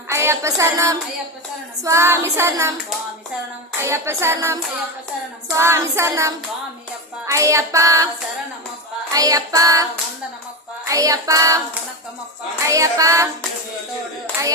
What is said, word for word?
అయ్యప్ప శరణం స్వామి శరణం అయ్యప్ప శరణం స్వామి శరణం అయ్యప్ప అయ్యప్ప అయ్యప్ప అయ్యప్ప